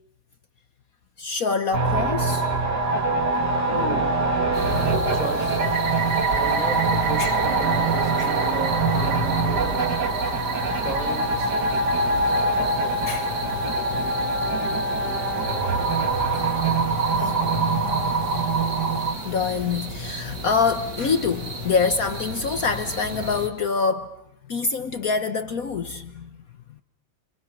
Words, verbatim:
Sherlock Holmes? Good choice. I love the book because the story is unique. Doyle Mills. Uh, me too. There's something so satisfying about uh, piecing together the clues.